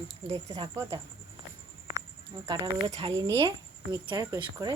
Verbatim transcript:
দেখতে থাকো। দেখো কাঁঠালগুলো ছাড়িয়ে নিয়ে মিক্সচারে পেস্ট করে